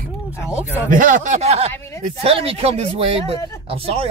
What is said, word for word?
I hope so. I mean, it's, it's telling me come this way, but I'm sorry.